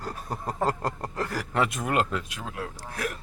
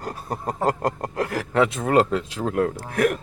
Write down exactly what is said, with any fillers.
Ha, çubula, çubula.